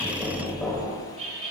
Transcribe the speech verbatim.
(no speech)